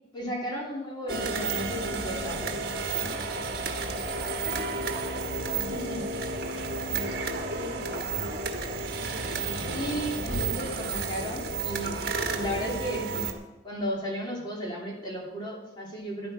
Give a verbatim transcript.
Pues sacaron un nuevo video. Y sacaron, y la verdad es que cuando salieron los Juegos del Hambre, te lo juro, fácil, yo creo que